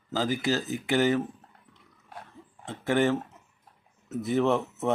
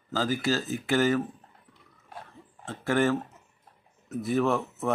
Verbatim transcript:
നദിക്ക് ഇക്കരെയും അക്കരെയും ജീവ